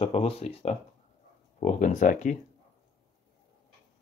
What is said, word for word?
para vocês, tá? Vou organizar aqui.